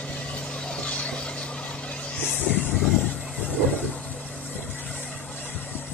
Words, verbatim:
(no speech)